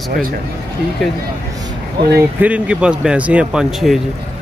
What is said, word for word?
इसका जी, ठीक है जी। तो फिर इनके पास भैंसे हैं पाँच छः जी।